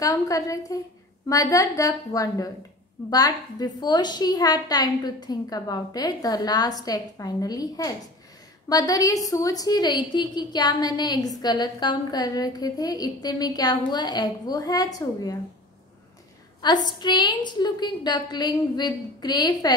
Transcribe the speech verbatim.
काम कर रहे थे। Mother duck wandered but before she had time to think about it the last egg finally hatch. Mother ये सोच ही रही थी कि क्या मैंने एग्स गलत काउंट कर रखे थे, इतने में क्या हुआ, एग वो हैच हो गया। A strange looking duckling with grey